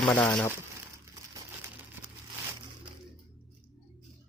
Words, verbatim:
ธรรมดานะครับ